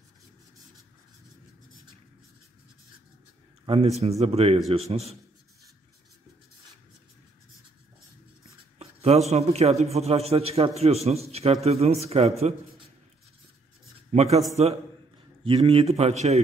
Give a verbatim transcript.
Anne isminizi de buraya yazıyorsunuz. Daha sonra bu kağıdı bir fotoğrafçıda çıkarttırıyorsunuz. Çıkarttırdığınız kartı makasla yirmi yedi parçaya